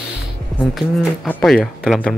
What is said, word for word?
mungkin apa ya dalam term